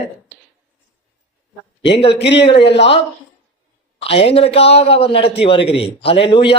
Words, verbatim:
எங்கள் கிரியைகளை எல்லாம் எங்களுக்காக அவர் நடத்தி வருகிறேன். அல்லேலூயா.